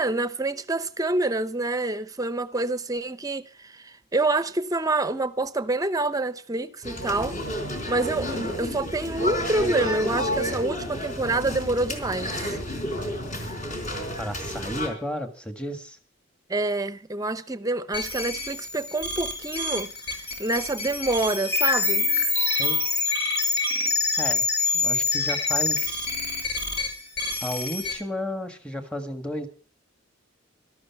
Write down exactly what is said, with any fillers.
na frente das câmeras, né? Foi uma coisa assim que eu acho que foi uma, uma aposta bem legal da Netflix e tal, mas eu, eu só tenho um problema. Eu acho que essa última temporada demorou demais. Para sair agora, você diz? É, eu acho que, de- acho que a Netflix pecou um pouquinho nessa demora, sabe? Sei. É, eu acho que já faz a última, acho que já fazem dois,